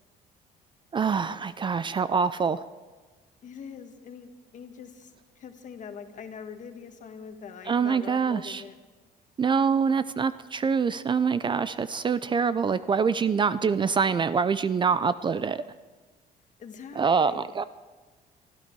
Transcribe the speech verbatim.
Oh my gosh, how awful. It is, and he he just kept saying that, like, "I never did the assignment, that I Oh my never uploaded gosh. it." No, that's not the truth. Oh my gosh, that's so terrible. Like, why would you not do an assignment? Why would you not upload it? Oh my Exactly. god.